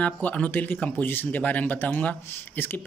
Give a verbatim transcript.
आपको अनुतेल की कंपोजिशन के बारे में बताऊंगा। इसकी